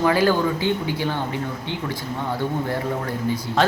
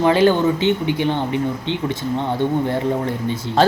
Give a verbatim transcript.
மலையில் ஒரு டீ குடிக்கலாம் அப்படின்னு ஒரு டீ குடிச்சோம்னா அதுவும் வேறு லெவலில் இருந்துச்சு. அது